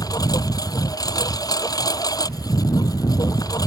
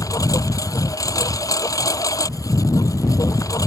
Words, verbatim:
(no speech)